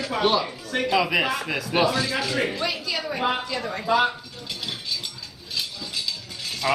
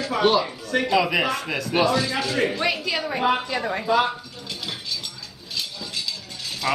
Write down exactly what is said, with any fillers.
Look. Oh, this, this, this. Wait, the other way. The other way.